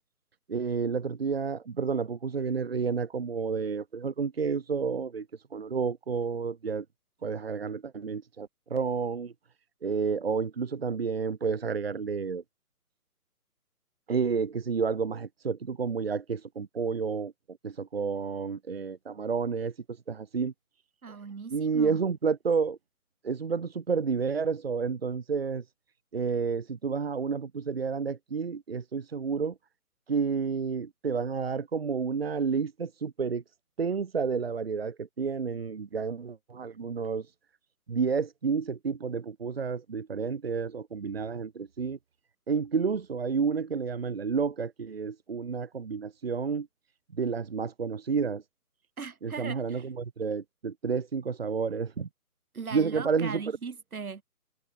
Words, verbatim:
Eh, la tortilla, perdón, la pupusa viene rellena como de frijol con queso, de queso con loroco, ya puedes agregarle también chicharrón, eh, o incluso también puedes agregarle, eh, qué sé yo, algo más exótico como ya queso con pollo o queso con eh, camarones y cositas así. Ah, Y es buenísimo. un plato, es un plato súper diverso, entonces, eh, si tú vas a una pupusería grande aquí, estoy seguro que te van a dar como una lista súper extensa de la variedad que tienen, digamos, algunos diez quince tipos de pupusas diferentes o combinadas entre sí. E incluso hay una que le llaman la loca, que es una combinación de las más conocidas. Estamos hablando como entre de tres, cinco sabores. La Yo sé que parece loca, súper dijiste.